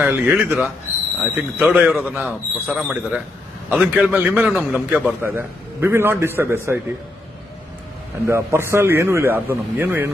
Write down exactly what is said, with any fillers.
ಹೇಳಿದ್ರ I think third I ಅವರು ಅದನ್ನ ಪ್ರಸಾರ ಮಾಡಿದ್ದಾರೆ. ಅದನ್ನ ಕೇಳ್ಮೇಲೆ ನಿಮ್ಮೇಲೆ ನಮ್ಗೆ ನಂಬಿಕೆ ಬರ್ತಾ ಇದೆ. We will not disturb S I T and personal ಏನೂ ಇಲ್ಲ, ಅದು ನಮ್ಗೆ ಏನು ಏನು